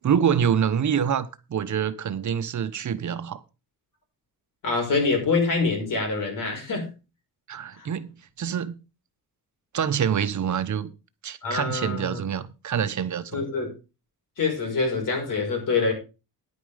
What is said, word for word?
如果有能力的话，我觉得肯定是去比较好。啊，所以你也不会太黏家的人呐、因为就是赚钱为主嘛，就看钱比较啊。重要，看的钱比较重。是是，确实确实这样子也是对的。